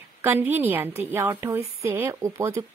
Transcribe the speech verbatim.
convenient, ইয়াৰ অৰ্থ হৈছে উপযুক্ত